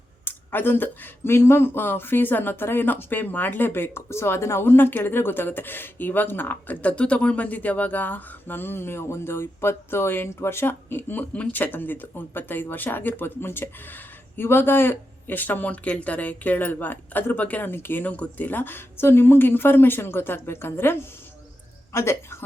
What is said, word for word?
ಅದೊಂದು minimum fees ಅನ್ನೋ ಥರ ಏನೋ ಪೇ ಮಾಡಲೇಬೇಕು. ಸೊ ಅದನ್ನು ಅವ್ರನ್ನ ಕೇಳಿದರೆ ಗೊತ್ತಾಗುತ್ತೆ. ಇವಾಗ ನಾ ದತ್ತು ತೊಗೊಂಡು ಬಂದಿದ್ದು ಯಾವಾಗ, ನಾನು ಒಂದು ಇಪ್ಪತ್ತು ಎಂಟು ವರ್ಷ ಮುಂಚೆ ತಂದಿದ್ದು, ಇಪ್ಪತ್ತೈದು ವರ್ಷ ಆಗಿರ್ಬೋದು ಮುಂಚೆ. ಇವಾಗ ಎಷ್ಟು ಅಮೌಂಟ್ ಕೇಳ್ತಾರೆ ಕೇಳಲ್ವಾ, ಅದ್ರ ಬಗ್ಗೆ ನನಗೇನೂ ಗೊತ್ತಿಲ್ಲ. ಸೊ ನಿಮಗೆ ಇನ್ಫಾರ್ಮೇಷನ್ ಗೊತ್ತಾಗಬೇಕಂದ್ರೆ ಅದೇ